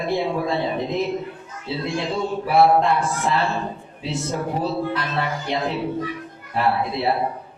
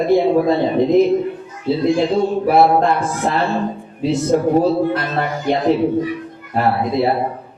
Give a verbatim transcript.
Lagi yang mau tanya, jadi intinya itu batasan disebut anak yatim. Nah, gitu ya.